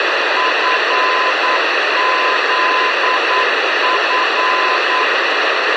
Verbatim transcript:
(no speech)